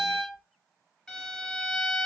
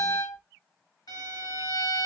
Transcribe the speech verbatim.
(no speech)